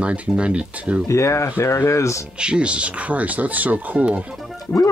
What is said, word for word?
nineteen ninety-two. Yeah, there it is. Jesus Christ, that's so cool. We were